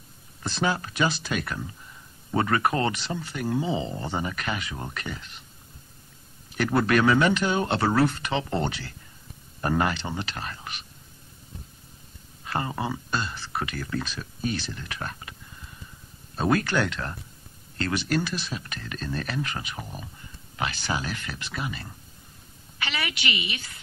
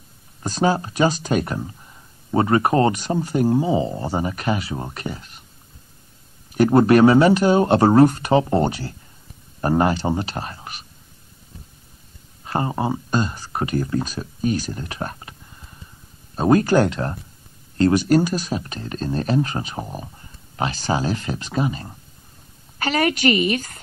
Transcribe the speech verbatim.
The snap just taken would record something more than a casual kiss. It would be a memento of a rooftop orgy, a night on the tiles. How on earth could he have been so easily trapped? A week later, he was intercepted in the entrance hall by Sally Phipps Gunning. Hello, Jeeves.